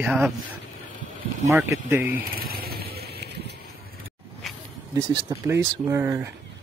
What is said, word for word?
We have market day. This is the place where